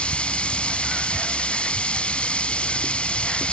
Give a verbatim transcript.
(no speech)